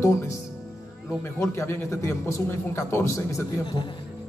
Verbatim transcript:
dones. Lo mejor que había en este tiempo es un iPhone catorce en ese tiempo.